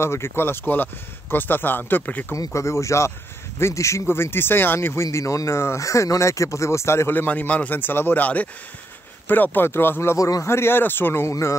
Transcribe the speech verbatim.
perché qua la scuola costa tanto, e perché comunque avevo già venticinque ventisei anni, quindi non, non è che potevo stare con le mani in mano senza lavorare. Però poi ho trovato un lavoro, una carriera, sono un